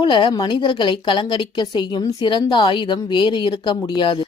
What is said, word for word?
போல மனிதர்களை கலங்கடிக்க செய்யும் சிறந்த ஆயுதம் வேறு இருக்க முடியாது.